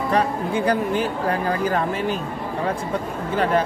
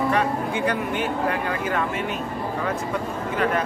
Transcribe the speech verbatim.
Kak, mungkin kan ini lagi rame nih, karena cepet mungkin ada